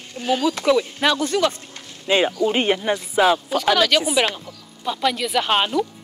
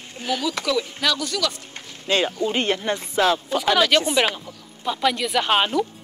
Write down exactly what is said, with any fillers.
mu mutwe we ntago uzi ngo afite nera uriya ntazapfa anagiye kumbera nka papa ngeze ahantu